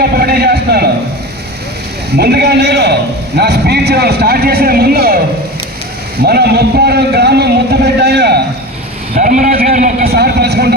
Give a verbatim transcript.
పోటీ చేస్తున్నాను. ముందుగా నేను నా స్పీచ్ స్టార్ట్ చేసే ముందు మన ముప్పారం గ్రామం ముద్దుబిడ్డ ధర్మరాజు గారిని ఒక్కసారి తలుచుకుంటాను.